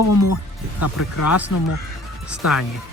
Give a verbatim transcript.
та прекрасному стані.